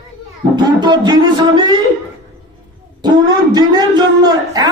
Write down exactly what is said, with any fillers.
দুটো জিনিস আমি কোন দিনের জন্য